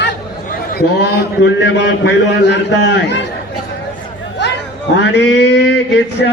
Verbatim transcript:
तो तुल्यबळ पैलवान लढताय आणि